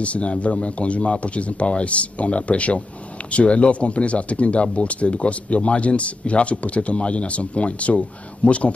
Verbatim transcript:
This in the environment, consumer purchasing power is under pressure. So a lot of companies are taking that bold step because your margins, you have to protect your margin at some point. So most companies